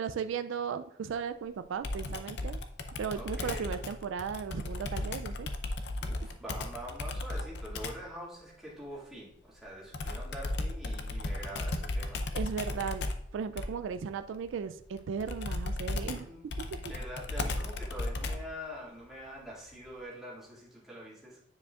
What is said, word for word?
Lo estoy viendo justo ahora con mi papá, precisamente. Pero voy como por la primera temporada, la segunda tal vez, no sé. Va, va más suavecito. Lo bueno de House es que tuvo fin. O sea, de su fin a dar fin y, y me agrada ese tema. Es verdad. Por ejemplo, como Grey's Anatomy, que es eterna la serie. De verdad, a mí como que todavía no me, ha, no me ha nacido verla. No sé si tú te la viste.